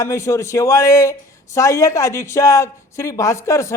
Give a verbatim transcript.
रामेश्वर शेवाळे, सहाय्यक अधीक्षक श्री भास्कर